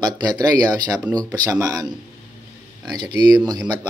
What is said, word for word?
baterai ya bisa penuh bersamaan. Nah, jadi menghemat